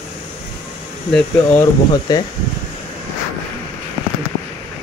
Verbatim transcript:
देखिए और बहुत है।